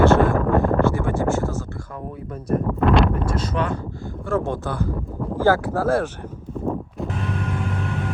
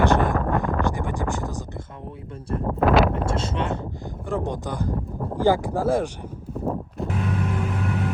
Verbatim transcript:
że nie będzie mi się to zapychało i będzie, będzie szła robota jak należy.